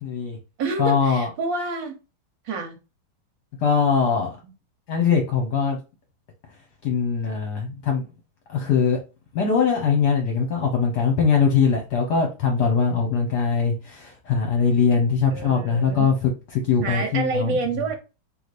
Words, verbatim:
นี่ก็ เพราะว่าค่ะก็อันเด็กผมก็กินเอ่อทำคือไม่รู้เลยไอ้งานอดิเด็กมันก็ออกกำลังกายมันเป็นงานรูทีนแหละแต่ว่าก็ทำตอนว่างออกกำลังกายหาอะไรเรียนที่ชอบชอบนะแล้วก็ฝึกสกิลไปหาที่อะไรเราเรียนด้วย